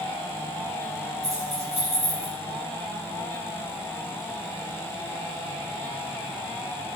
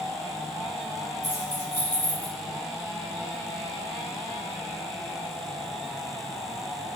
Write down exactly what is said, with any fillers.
(no speech)